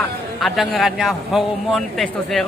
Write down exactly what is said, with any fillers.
ada ngerannya hormon testosteron.